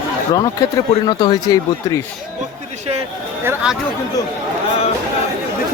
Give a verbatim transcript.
রণক্ষেত্রে পরিণত হয়েছে এই বত্রিশ বত্রিশে। এর আগেও কিন্তু